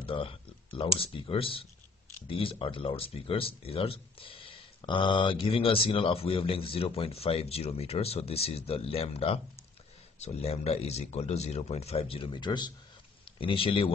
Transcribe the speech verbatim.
the loudspeakers. These are the loudspeakers. These are uh, giving a signal of wavelength zero point five zero meters. So this is the lambda. So lambda is equal to zero point five zero meters. Initially